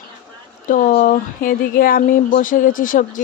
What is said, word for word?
তো এদিকে আমি বসে গেছি সবজি